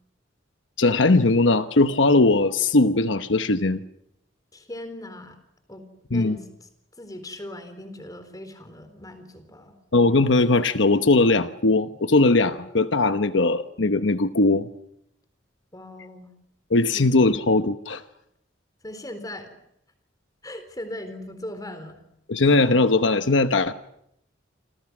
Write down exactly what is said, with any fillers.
这还挺成功的，就是花了我四五个小时的时间。天呐，我那你嗯，自自己吃完一定觉得非常的满足吧？呃，我跟朋友一块儿吃的，我做了两锅，我做了两个大的那个那个那个锅，哇哦，我一次性做的超多。所以现在现在已经不做饭了。我现在也很少做饭了，现在打